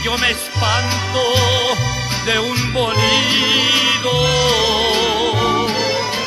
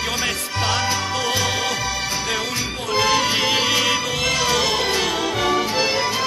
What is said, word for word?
Yo me espanto de un bolido.